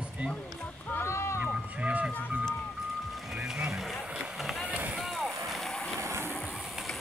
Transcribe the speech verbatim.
Nie martw się, Jasiek, żeby... Ale jest dalej.